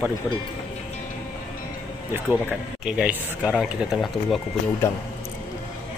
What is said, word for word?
Paru-paru. Let's go makan. Okay guys, sekarang kita tengah tunggu aku punya udang.